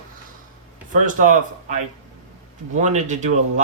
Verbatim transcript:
First off, I wanted to do a lot